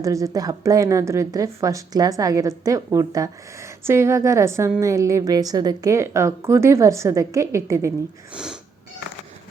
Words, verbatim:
ಅದ್ರ ಜೊತೆ ಹಪ್ಪಳ ಏನಾದರೂ ಇದ್ದರೆ ಫಸ್ಟ್ ಕ್ಲಾಸ್ ಆಗಿರುತ್ತೆ ಊಟ. ಸೊ ಇವಾಗ ರಸಮ್ನ ಇಲ್ಲಿ ಬೇಯಿಸೋದಕ್ಕೆ ಕುದಿ ಬರ್ಸೋದಕ್ಕೆ ಇಟ್ಟಿದ್ದೀನಿ.